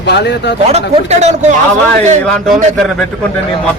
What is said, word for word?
ఇలాంటి వాళ్ళు ఇద్దరిని పెట్టుకుంటే